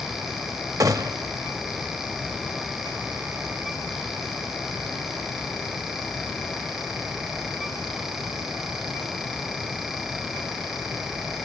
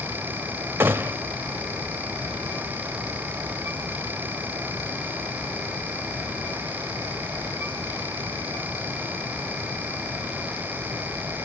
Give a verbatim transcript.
(no speech)